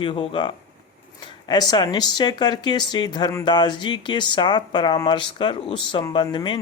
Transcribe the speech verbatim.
होगा। ऐसा निश्चय करके श्री धर्मदास जी के साथ परामर्श कर उस संबंध में